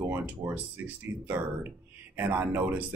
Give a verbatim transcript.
going towards sixty-third, and I noticed